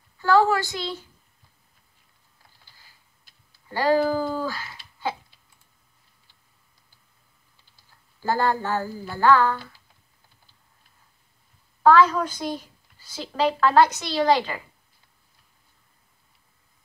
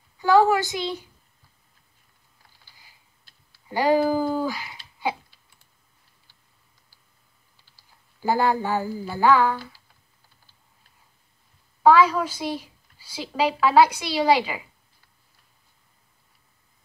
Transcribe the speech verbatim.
Hello, horsey. Hello. Hey. La la la la la. Bye, horsey. See, maybe I might see you later.